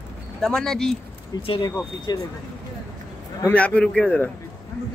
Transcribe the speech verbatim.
तमन्ना जी पीछे देखो, पीछे देखो। हम यहाँ पे रुके हैं जरा।